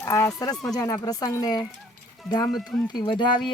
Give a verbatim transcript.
આ સરસ મજાના પ્રસંગને ધામધૂમથી વધાવીએ.